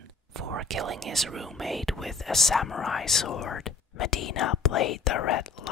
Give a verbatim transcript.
For killing his roommate with a samurai sword, Medina played the Red